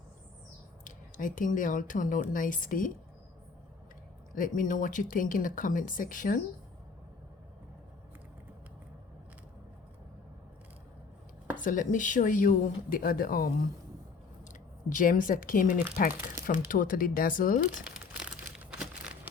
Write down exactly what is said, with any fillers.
I think they all turned out nicely. Let me know what you think in the comment section. So let me show you the other um gems that came in a pack from Totally Dazzled.